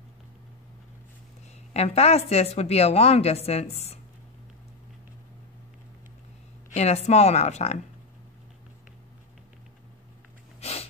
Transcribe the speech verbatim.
And fastest would be a long distance in a small amount of time.